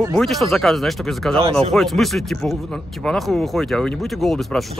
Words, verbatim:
Будете что-то заказывать, знаешь, только заказал, она уходит. В смысле, типа, типа, нахуй вы уходите, а вы не будете голуби спрашивать?